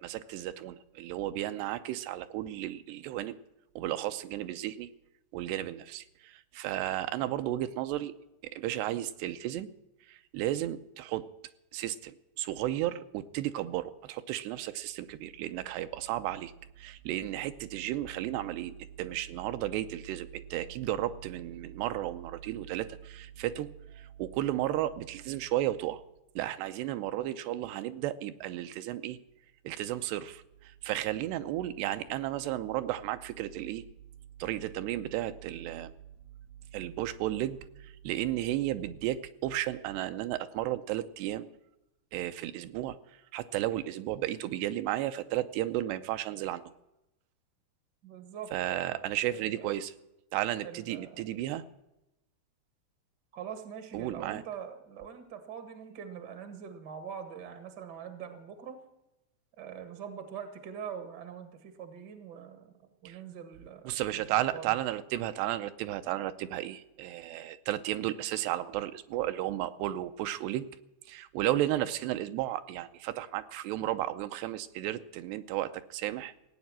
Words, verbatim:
مسكت الزتونه اللي هو بينعكس على كل الجوانب وبالاخص الجانب الذهني والجانب النفسي. فانا برضو وجهه نظري يا باشا، عايز تلتزم لازم تحط سيستم صغير وابتدي كبره، ما تحطش لنفسك سيستم كبير لانك هيبقى صعب عليك. لان حته الجيم خلينا عمليين، انت مش النهارده جاي تلتزم، انت اكيد جربت من من مره ومرتين وثلاثه فاتوا وكل مره بتلتزم شويه وتقع. لا احنا عايزين المره دي ان شاء الله هنبدا يبقى الالتزام ايه؟ التزام صرف. فخلينا نقول يعني انا مثلا مرجح معاك فكره الايه؟ طريقه التمرين بتاعه البوش بول ليج، لان هي بديك اوبشن انا ان انا اتمرن ثلاث ايام في الاسبوع، حتى لو الاسبوع بقيته بيجلي معايا فالثلاث ايام دول ما ينفعش انزل عنهم. بالظبط. فانا شايف ان دي كويسه، تعالى نبتدي ال... نبتدي بيها. خلاص ماشي، قول لو معاك. انت لو انت فاضي ممكن نبقى ننزل مع بعض، يعني مثلا لو هنبدأ من بكرة آه، نظبط وقت كده وانا وانت فيه فاضيين و... وننزل آه، بص يا باشا، مع تعالى بعض. تعالى نرتبها تعالى نرتبها تعالى نرتبها ايه الثلاث ايام دول اساسي على مدار الاسبوع اللي هم بول وبوش وليج. ولو لقينا نفسنا الاسبوع يعني فتح معاك في يوم رابع او يوم خامس قدرت ان انت وقتك سامح